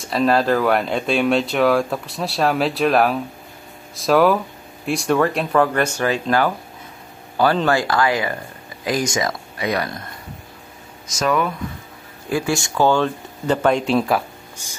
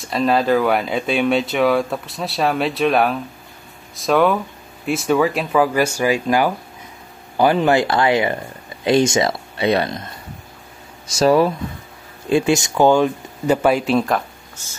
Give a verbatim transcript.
Another one. Ito yung medyo tapos na siya, medyo lang. So, this is the work in progress right now on my eye, Azel. Ayun. So, it is called the fighting cock.